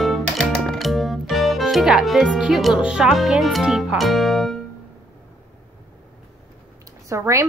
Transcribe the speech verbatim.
She got this cute little Shopkins teapot. So Rainbow